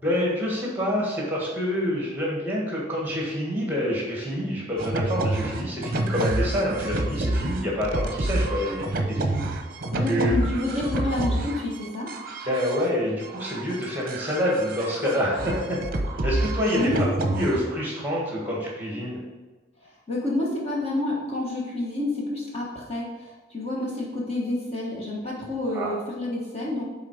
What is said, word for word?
Beh, je sais pas, c'est parce que j'aime bien que quand j'ai fini, beh, je l'ai fini, j'ai pas besoin d'attendre, j'ai fini, c'est fini, comme un dessin, tu l'as fini, c'est fini, il y a pas à attendre qu'il sèche, quoi, et tout est fini. Oui, donc tu voudrais ouvrir la boutique, oui, c'est ça? Bah, ouais, et du coup, c'est mieux de faire une salade dans ce cas-là. Est-ce que toi, il y a des parties, heu, frustrantes quand tu cuisines? Bah, écoute, moi, c'est pas vraiment quand je cuisine, c'est plus après. Tu vois, moi, c'est le côté vaisselle. J'aime pas trop, heu, Ah. faire la vaisselle, donc